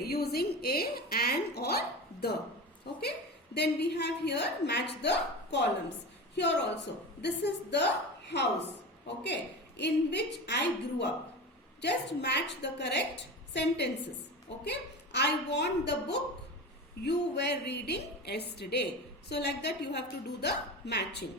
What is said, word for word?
using a, an or the. Okay. Then we have here match the columns. Here also, this is the house, okay, in which I grew up. Just match the correct sentences, okay. I want the book you were reading yesterday. So like that you have to do the matching.